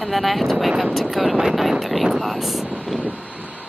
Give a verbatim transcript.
and then I had to wake up to go to my nine thirty class.